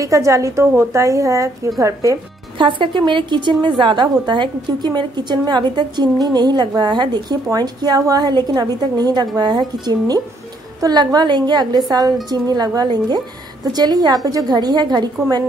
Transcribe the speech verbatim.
का जाली तो होता ही है कि घर पे, खास करके मेरे किचन में ज्यादा होता है क्योंकि मेरे किचन में अभी तक चिमनी नहीं लगवाया है। देखिए पॉइंट किया हुआ है लेकिन अभी तक नहीं लगवाया है कि चिमनी, तो लगवा लेंगे, अगले साल चिमनी लगवा लेंगे। तो चलिए यहाँ पे जो घड़ी है, घड़ी को मैंने